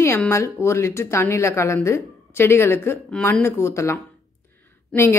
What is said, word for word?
ML ஒரு litre தண்ணியில் கலந்து செடிகளுக்கு மண்ணுக்கு ஊற்றலாம். நீங்கள்